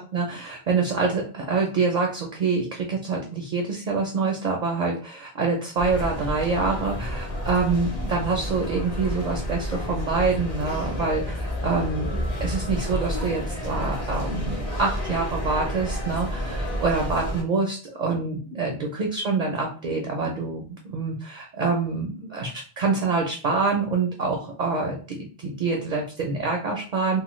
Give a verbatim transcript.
ne? Wenn das alte halt dir sagst: „Okay, ich kriege jetzt halt nicht jedes Jahr das Neueste, aber halt alle zwei oder drei Jahre“, ähm, dann hast du irgendwie so das Beste von beiden, ne? Weil, ähm, es ist nicht so, dass du jetzt da, ähm, acht Jahre wartest, ne, oder warten musst und, äh, du kriegst schon dein Update, aber du, hm, ähm, kannst dann halt sparen und auch, äh, di di dir selbst den Ärger sparen.